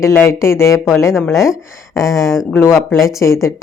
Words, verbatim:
സൈഡിലായിട്ട് ഇതേപോലെ നമ്മൾ ഗ്ലൂ അപ്ലൈ ചെയ്തിട്ട്